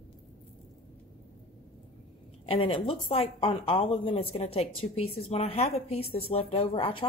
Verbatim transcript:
And then it looks like on all of them, it's going to take two pieces. When I have a piece that's left over, I try